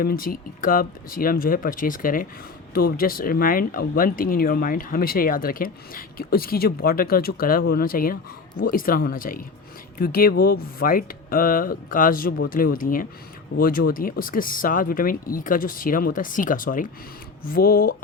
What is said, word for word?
vitamin C का serum जो है परचेज़ करें तो just remind one thing in your mind, हमेशा याद रखें कि उसकी जो बॉटल का जो कलर होना चाहिए ना वो इस तरह होना चाहिए, क्योंकि वो वाइट कास्ट जो बोतलें होती हैं वो जो होती हैं उसके साथ विटामिन ई का जो सीरम होता है सी का सॉरी वो